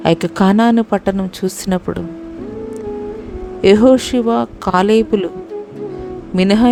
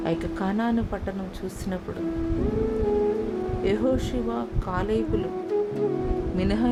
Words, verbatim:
ఆ యొక్క కానాను పట్టణం చూసినప్పుడు యెహోషువ కాలేబులు మినహా